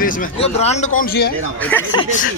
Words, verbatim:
इसमें ये ब्रांड कौन सी है?